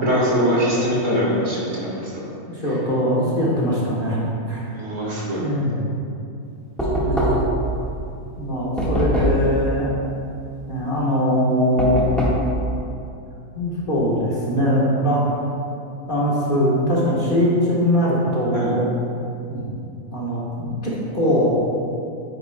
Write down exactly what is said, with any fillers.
フランス語は必須になる仕事なんですか？仕事やってましたね。うわ、すごい。ええ。まあ、それで、ねあのそうですね。まあ、フランス、確かに週一になるはい。と、あの、結構、